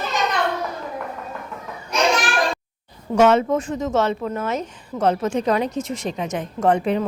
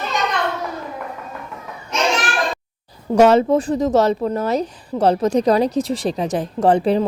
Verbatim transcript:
গল্প শুধু গল্প নয়, গল্প থেকে অনেক কিছু শেখা যায়। গল্পের